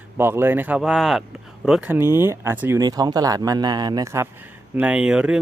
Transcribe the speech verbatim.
บอกเลยนะครับว่ารถคันนี้อาจจะอยู่ในท้องตลาดมานานนะครับในเรื่อง